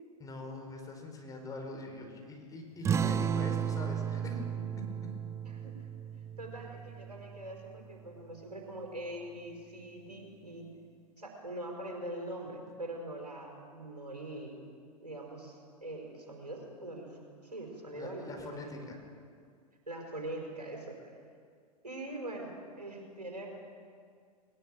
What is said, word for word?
No, me estás enseñando algo y yo y y y yo me dedico a esto, ¿sabes? Totalmente, yo también quedé así porque, por ejemplo, siempre como A, B, C, D, E, o sea, uno aprende el nombre, pero no la, no el, digamos, el sonido, de- bueno, el, fo- sí, el sonido La del la nombre, fonética. la fonética, eso. Y bueno, eh, tiene